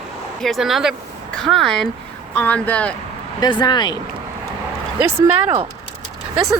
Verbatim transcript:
Here's another con on the design. There's metal. This is